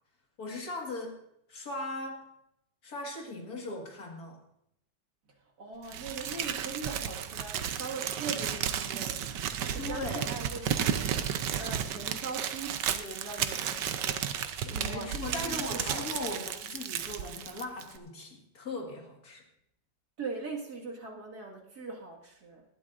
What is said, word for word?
我是上次刷刷视频的时候看到的。哦，那个那个真的好吃，烧的特别香，就加拿大对，那个呃红烧猪蹄，我不知道这个东西没吃过，但是我吃过我们自己做的那个辣猪蹄，特别好吃。对，类似于就差不多那样的，巨好吃。